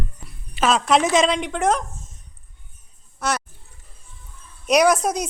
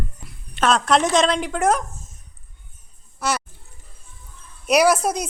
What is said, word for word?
కళ్ళు తెరవండి. ఇప్పుడు ఏ వస్తువు తీసు